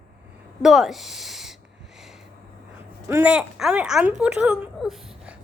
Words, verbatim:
দশ মানে আমি আমি প্রথম